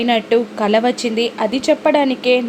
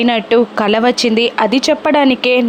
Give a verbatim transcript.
అయినట్టు కల వచ్చింది. అది చెప్పడానికే